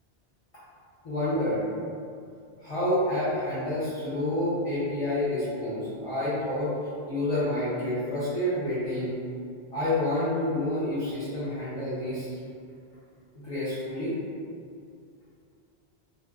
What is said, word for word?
Wondered how app handles slow A P I response. I thought user might get frustrated waiting. I want to know if system handle this gracefully.